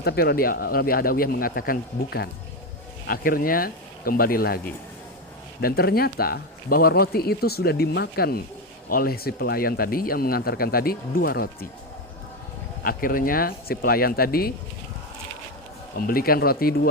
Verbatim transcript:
Tapi Rabi'ah Adawiyah mengatakan bukan. Akhirnya kembali lagi. Dan ternyata bahwa roti itu sudah dimakan oleh si pelayan tadi yang mengantarkan tadi dua roti. Akhirnya si pelayan tadi membelikan roti dua.